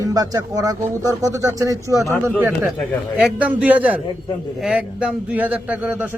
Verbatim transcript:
তিন বাচ্চা করা কবুতর কত চাচ্ছেন এই চুয়া চন্দন পেয়ারটা? একদম দুই হাজার একদম দুই হাজার টাকা করে দশ